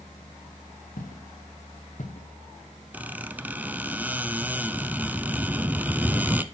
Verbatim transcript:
(no speech)